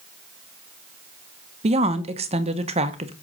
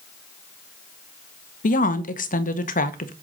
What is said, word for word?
Beyond extended a tract of